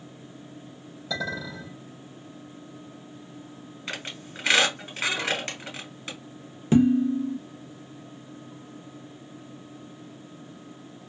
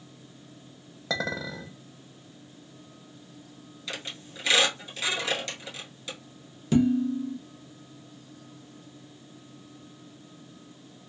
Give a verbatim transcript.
(no speech)